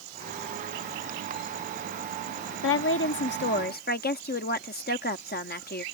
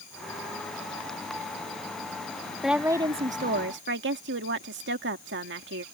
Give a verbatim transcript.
But I've laid in some stores, for I guessed you would want to stoke up some after your